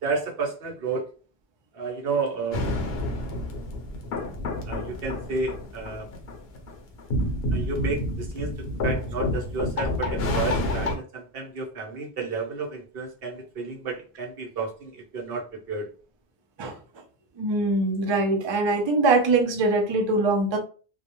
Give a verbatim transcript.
that's the personal growth. Uh, you know, uh, uh, you can say uh, uh, you make decisions to impact not just yourself but employers, clients, and sometimes your family. The level of influence can be thrilling, but it can be exhausting if you're not prepared. Hmm, right. And I think that links directly to long term